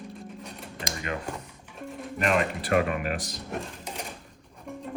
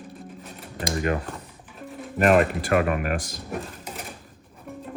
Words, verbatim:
There we go. Now I can tug on this.